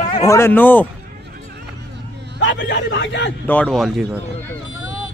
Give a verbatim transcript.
और no dot ball जी कर